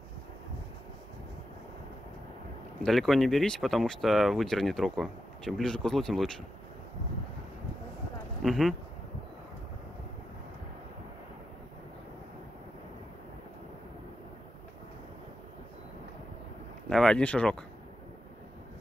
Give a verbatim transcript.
Далеко не берись, потому что выдернет руку. Чем ближе к узлу, тем лучше. Угу. Давай, один шажок.